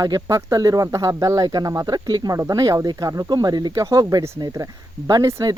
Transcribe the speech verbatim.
ಹಾಗೆ ಪಕ್ಕದಲ್ಲಿರುವಂತಹ ಬೆಲ್ ಐಕನ್ನ ಮಾತ್ರ ಕ್ಲಿಕ್ ಮಾಡೋದನ್ನು ಯಾವುದೇ ಕಾರಣಕ್ಕೂ ಮರೀಲಿಕ್ಕೆ ಹೋಗಬೇಡಿ ಸ್ನೇಹಿತರೆ. ಬನ್ನಿ ಸ್ನೇಹಿತರೆ